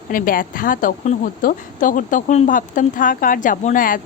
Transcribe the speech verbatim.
মানে ব্যথা তখন হতো, তখন তখন ভাবতাম থাক আর যাবো না,